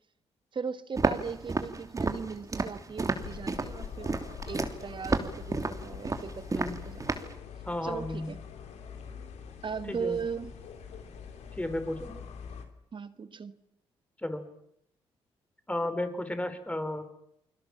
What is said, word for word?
फिर उसके बाद एक, एक, एक, एक नदी मिलती जाती है, मिलती जाती है और फिर एक तैयार होकर के जाता है, फिर तक मिलते जाते हैं। हाँ हाँ चलो ठीक है। अब ठीक है ठीक है मैं पूछूं। हाँ पूछो। चलो आ, मैं कुछ है ना